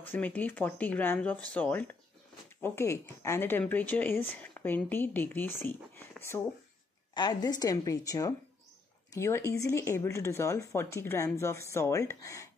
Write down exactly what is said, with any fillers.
approximately forty grams of salt. Okay, and the temperature is twenty degrees C. So at this temperature you are easily able to dissolve forty grams of salt